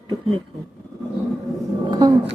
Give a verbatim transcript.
একটুখানি খাও খাও